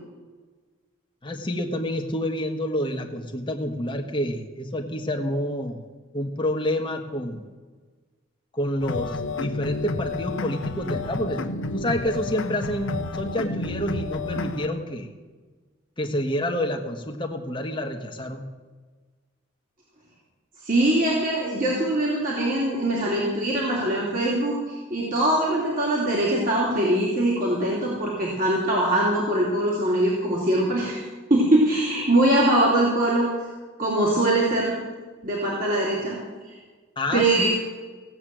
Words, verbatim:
Ah, sí, yo también estuve viendo lo de la consulta popular, que eso aquí se armó un problema con, con los diferentes partidos políticos de acá, porque tú sabes que eso siempre hacen, son chanchulleros y no permitieron que, que se diera lo de la consulta popular y la rechazaron. Sí, es que yo estuve viendo también, en- me salió en Twitter, me salió en Facebook, y todo, obviamente todos los derechos estaban felices y contentos porque están trabajando por el pueblo, según ellos, como siempre, muy a favor del pueblo, como suele ser de parte de la derecha. Ah, Pero sí.